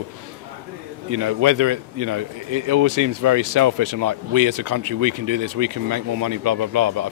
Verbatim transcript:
You know, whether it, you know, it, it all seems very selfish and like we as a country, we can do this, we can make more money, blah, blah, blah. But I